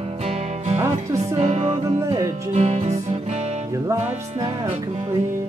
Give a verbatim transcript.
After so all the legends, your life's now complete.